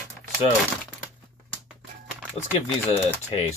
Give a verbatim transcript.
So, let's give these a taste.